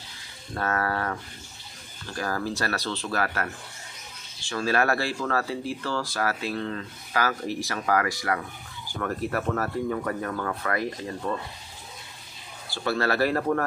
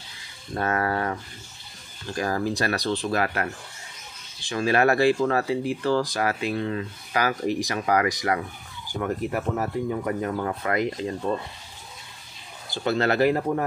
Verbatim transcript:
na uh, minsan nasusugatan. So yung nilalagay po natin dito sa ating tank ay isang pares lang. So makikita po natin yung kanyang mga fry. Ayan po. So pag nalagay na po natin